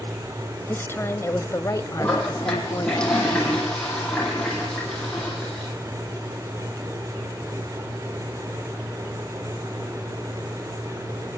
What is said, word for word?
This time it was the right arm that was sent forward.